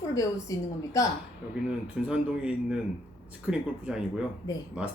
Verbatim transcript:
배울 수 있는 겁니까? 여기는 둔산동에 있는 스크린 골프장이고요. 네. 마스